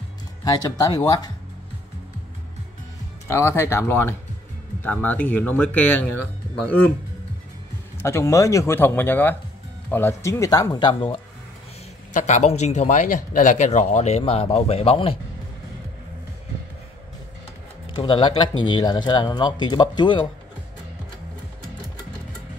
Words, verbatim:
hai trăm tám mươi oát. Các bác thấy trạm loa này, trạm tín hiệu nó mới ke nha, bằng ươm, nói chung mới như khui thùng mà nha các bác, gọi là chín mươi tám phần trăm luôn á. Tất cả bông zin theo máy nha. Đây là cái rọ để mà bảo vệ bóng này, chúng ta lắc lắc nhị nhị là nó sẽ ra nó, nó kêu cho bắp chuối các bác.